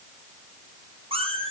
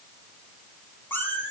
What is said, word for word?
(no speech)